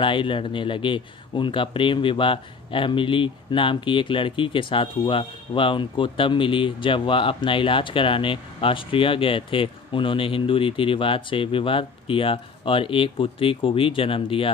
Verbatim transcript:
लड़ाई लड़ने लगे। उनका प्रेम विवाह एमिली नाम की एक लड़की के साथ हुआ। वह उनको तब मिली जब वह अपना इलाज कराने ऑस्ट्रिया गए थे। उन्होंने हिंदू रीति रिवाज से विवाह किया और एक पुत्री को भी जन्म दिया।